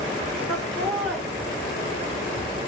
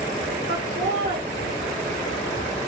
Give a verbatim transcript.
(no speech)